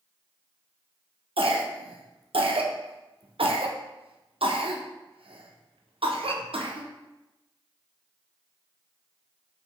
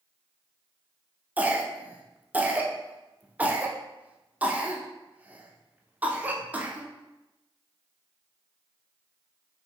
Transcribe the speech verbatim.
(no speech)